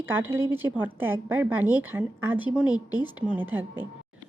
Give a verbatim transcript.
কাঁঠালের বিচি ভর্তা একবার বানিয়ে খান, আজীবন এই টেস্ট মনে থাকবে।